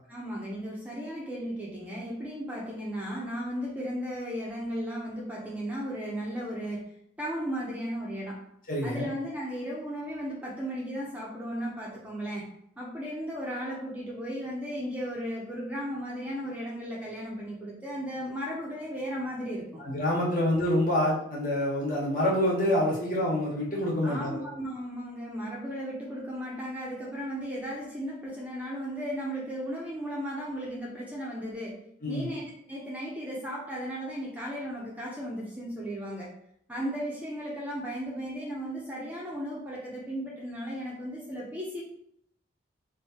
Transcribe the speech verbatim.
ஆமாங்க. நீங்க ஒரு சரியான கேள்வி கேட்டீங்க. எப்படின்னு பார்த்தீங்கன்னா, நான் வந்து பிறந்த இடங்கள்லாம் வந்து பார்த்தீங்கன்னா, ஒரு நல்ல ஒரு டவுன் மாதிரியான ஒரு இடம். சரிங்க. அதுல வந்து நாங்க இரவு உணவே வந்து பத்து மணிக்கு தான் சாப்பிடுவோம்னா பார்த்துக்கோங்களேன். அப்படி இருந்த ஒரு ஆள கூட்டிட்டு போய் வந்து இங்க ஒரு ஒரு கிராமம் மாதிரியான ஒரு இடங்கள்ல கல்யாணம் பண்ணி குடுத்து, அந்த மரபுகளே வேற மாதிரி அ இருக்கும். கிராமத்துல வந்து ரொம்ப ஆ அந்த வந்து அந்த மரபு வந்து அவ்வளோ சீக்கிரம் அவங்க விட்டு குடுக்க மாட்டாங்க. ஆமாமா, ஆமாங்க. மரபுகள விட்டுக் குடுக்க மாட்டாங்க. அதுக்கப்புறம் வந்து ஏதாவது சின்ன பிரச்சனைனாலும் வந்து நம்மளுக்கு உணவின் மூலமா தான் உங்களுக்கு இந்த பிரச்சனை வந்தது. நீ ம். நேத்து நேத்து நைட் இத சாப்பிட்ட அதனால தான் இன்னைக்கு காலையில உனக்கு காய்ச்சல் வந்துருச்சுன்னு சொல்லிருவாங்க. அந்த விஷயங்களுக்கெல்லாம் பயந்து பயந்தே நம்ம வந்து சரியான உணவு பழக்கத்த பின்பற்றினால எனக்கு வந்து சில பிசி